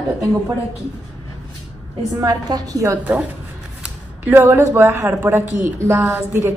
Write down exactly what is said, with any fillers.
Lo tengo por aquí. Es marca Kyoto. Luego les voy a dejar por aquí las direcciones.